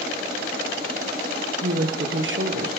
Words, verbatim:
He lifted his shoulders.